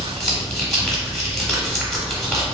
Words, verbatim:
(no speech)